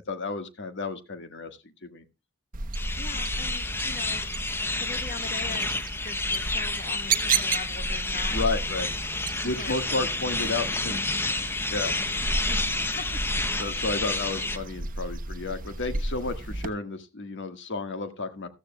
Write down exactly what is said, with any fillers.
I thought that was kind of that was kind of interesting to me. Yeah, and you know, the movie Amadeus is so on the similar level of it now. Right, right. Which most parts pointed out since, yeah. So, so I thought that was funny and probably pretty accurate. But thank you so much for sharing this, you know, the song. I love talking about